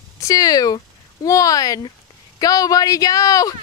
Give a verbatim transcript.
two, one. Go, buddy, go!